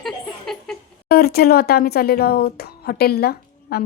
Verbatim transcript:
तर चलो आता आम्ही चाललेलो आहोत हॉटेलला.